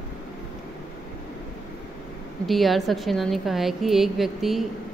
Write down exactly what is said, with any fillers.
D R Saxena ने कहा है कि एक व्यक्ति